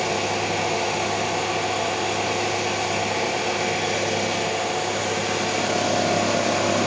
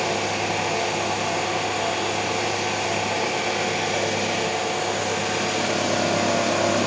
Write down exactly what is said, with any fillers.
(no speech)